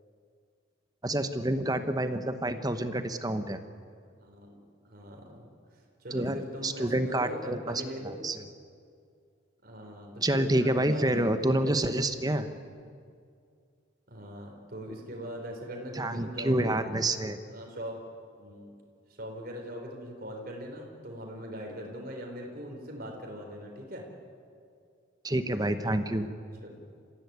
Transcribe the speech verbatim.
अच्छा, student card पे भाई मतलब फाइव थाउजेंड का डिस्काउंट है। हाँ, तो चलो यार फिर तो ऐसा स्टूडेंट कार्ड करो तेरे पास अभी। मेरे से। हाँ, तो चल ठीक है स्टूडेंट भाई, कार्ड फिर तूने मुझे सजेस्ट किया है। हाँ, तो इसके बाद ऐसा करना, जब भी तुम थैंक यू जाओगे यार वैसे। शॉप शॉप वगैरह जाओगे तो मुझे कॉल कर लेना, तो वहाँ पे मैं गाइड कर दूंगा, या मेरे को उनसे बात करवा देना, ठीक है। ठीक है भाई, थैंक यू। चलो।